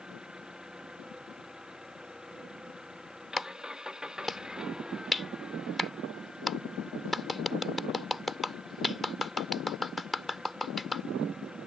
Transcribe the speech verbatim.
(no speech)